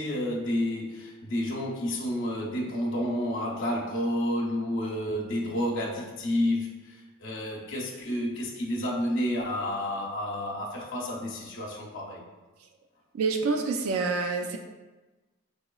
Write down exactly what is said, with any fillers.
heu, des des gens qui sont, heu, dépendants à de l'alcool ou, heu, des drogues addictives? Heu, qu'est-ce que qu'est-ce qui les a menés à à à faire face à des situations pareilles? Mais je pense que c'est, heu, c'est